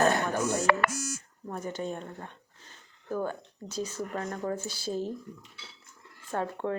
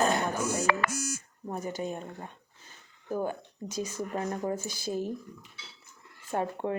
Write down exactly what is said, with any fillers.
মজাটাই মজাটাই আলাদা। তো যে স্যুপ রান্না করেছে সেই সার্ভ করে